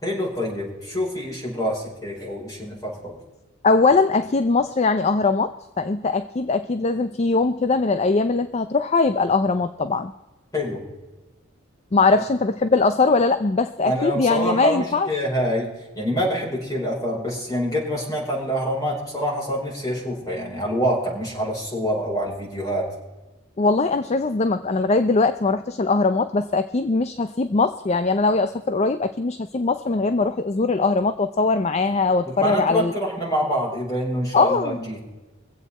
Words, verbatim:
حلو. طيب شو في اشي براسك هيك او اشي مفضل؟ اولا اكيد مصر يعني اهرامات، فانت اكيد اكيد لازم في يوم كده من الايام اللي انت هتروحها يبقى الاهرامات طبعا. حلو. ما اعرفش انت بتحب الاثار ولا لا، بس انا اكيد يعني ما بصراحة مش ينفعش. هاي، يعني ما بحب كثير الاثار، بس يعني قد ما سمعت عن الاهرامات بصراحة صار نفسي اشوفها، يعني على الواقع مش على الصور او على الفيديوهات. والله انا مش عايزه اصدمك، انا لغايه دلوقتي ما رحتش الاهرامات، بس اكيد مش هسيب مصر، يعني انا ناويه اسافر قريب، اكيد مش هسيب مصر من غير ما اروح ازور الاهرامات واتصور معاها طب ما واتفرج على ال... نتوكل احنا مع بعض اذا انه ان شاء الله اه. جيت.